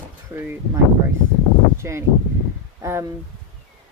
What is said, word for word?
through my growth journey. Um,